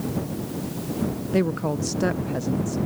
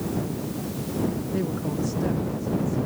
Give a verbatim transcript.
They were called steppe peasants.